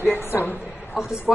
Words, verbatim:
wirksam. Auch das